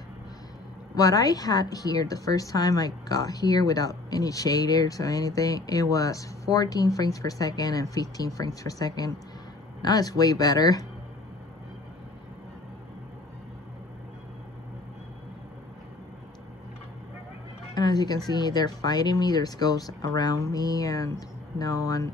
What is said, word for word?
What I had here the first time I got here without any shaders or anything, it was fourteen frames per second and fifteen frames per second. Now it's way better. And as you can see, they're fighting me. There's ghosts around me, and no one